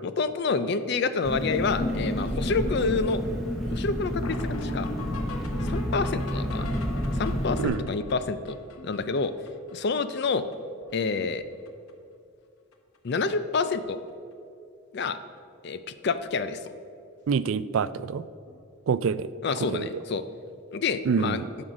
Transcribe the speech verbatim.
元々の限定ガチャの割合は、えー、まあ星ろくの星ろくの確率が確か さんパーセント なのかな ?さんパーセント か にパーセント なんだけど、そのうちの、えー、ななじゅっパーセント が、えー、ピックアップキャラですと。にてんいちパーセント ってこと合計で。あ、そうだね。そう。で、うん、まあ